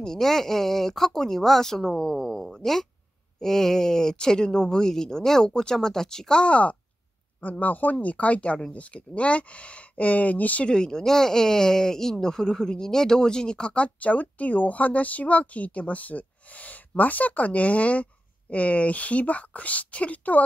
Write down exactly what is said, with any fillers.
にね、えー、過去には、その、ね、えー、チェルノブイリのね、お子ちゃまたちが、あのまあ、本に書いてあるんですけどね、えー、に種類のね、えー、陰のフルフルにね、同時にかかっちゃうっていうお話は聞いてます。まさかね、えー、被爆してるとは